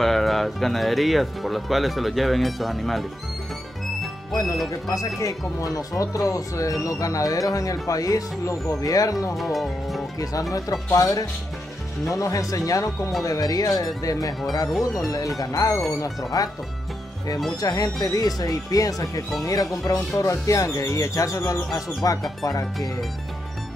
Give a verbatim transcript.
para las ganaderías por las cuales se los lleven estos animales? Bueno, lo que pasa es que como nosotros, eh, los ganaderos en el país, los gobiernos o, o quizás nuestros padres, no nos enseñaron cómo debería de, de mejorar uno el, el ganado o nuestros gastos. Eh, mucha gente dice y piensa que con ir a comprar un toro al tiangue y echárselo a, a sus vacas para que